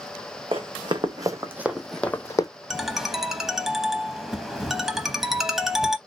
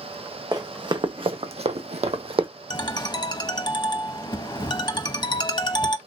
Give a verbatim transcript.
(no speech)